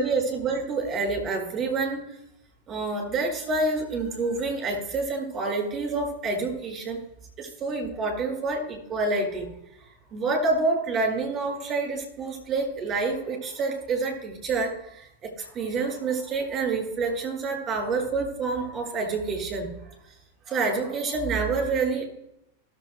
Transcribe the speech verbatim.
accessible to ele- everyone. Uh, that's why improving access and qualities of education is so important for equality. What about learning outside schools? Like life itself is a teacher. Experience, mistake, and reflections are powerful form of education. So education never really